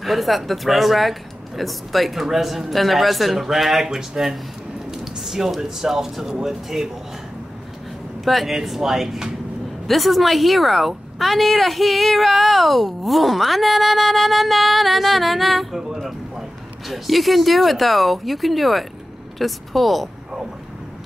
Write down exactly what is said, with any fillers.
What is that? The throw resin. rag? It's like the resin and the resin to the rag, which then sealed itself to the wood table. But and it's like, this is my hero. I need a hero. Boom. Na na na na na na na na na. You can do it though. You can do it. Just pull.